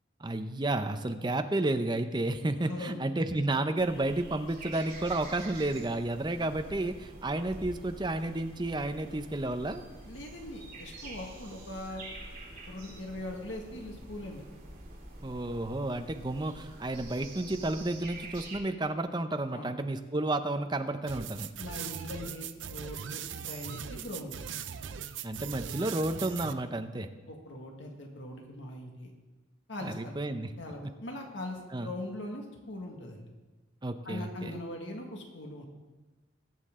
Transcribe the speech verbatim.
అయ్యా! అసలు గ్యాపే లేదుగా అయితే. అంటే మీ నాన్నగారు బయటికి పంపించడానికి కూడా అవకాశం లేదుగా. ఎదరే కాబట్టి ఆయనే తీసుకొచ్చి, ఆయనే దించి, ఆయనే తీసుకెళ్ళేవాళ్ళా? లేదండి. జస్ట్ అప్పుడు ఒక రెండు ఇరవై అడుగులేస్తే ఇల్లు స్కూలండి. ఓహో! అంటే గుమ్మం ఆయన బయట నుంచి తలుపు దగ్గర నుంచి చూస్తున్నా మీరు కనబడతా ఉంటారనమాట. అంటే మీ స్కూల్ వాతావరణం కనబడతానే ఉంటది. మా ఇల్లది రోడ్డు, డ్రైనేజ్, గ్రౌండ్. అంటే మధ్యలో రోడ్డుందనమాట అంతే. ఒక రోడ్ అంతే గ్రౌండ్‌కి మా ఇంటికి. ఖాళీ స్థలం. సరిపోయింది. చాలా మళ్ళీ ఆ ఖాళీ స్థలం ఆ! గ్రౌండ్‌లోనే స్కూల్ ఉంటదండి. ఓకే. అంగ ఓకే. అంగన్వాడీ అని ఒక స్కూలు.